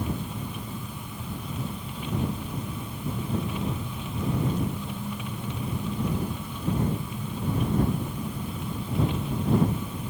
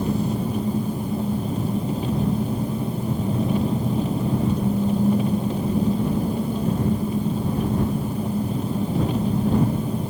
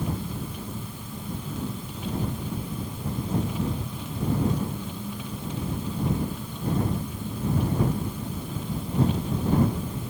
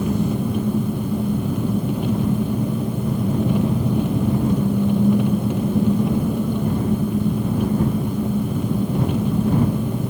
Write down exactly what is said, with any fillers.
(no speech)